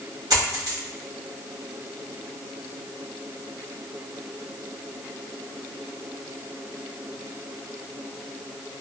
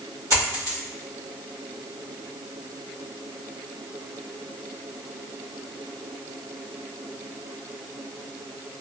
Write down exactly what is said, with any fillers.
(no speech)